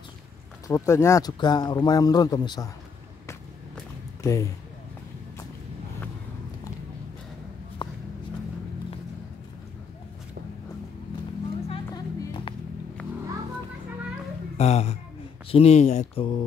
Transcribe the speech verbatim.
rutenya juga lumayan menurun pemirsa. Oke. Nah, sini yaitu